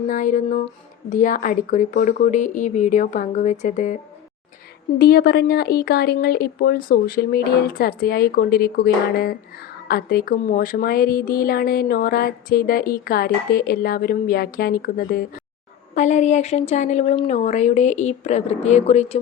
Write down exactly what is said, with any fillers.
എന്നായിരുന്നു ദിയ അടിക്കുറിപ്പോടുകൂടി ഈ വീഡിയോ പങ്കുവച്ചത്. ദിയ പറഞ്ഞ ഈ കാര്യങ്ങൾ ഇപ്പോൾ സോഷ്യൽ മീഡിയയിൽ ചർച്ചയായി കൊണ്ടിരിക്കുകയാണ്. അത്രയ്ക്കും മോശമായ രീതിയിലാണ് നോറ ചെയ്ത ഈ കാര്യത്തെ എല്ലാവരും വ്യാഖ്യാനിക്കുന്നത്. പല റിയാക്ഷൻ ചാനലുകളും നോറയുടെ ഈ പ്രവൃത്തിയെക്കുറിച്ചും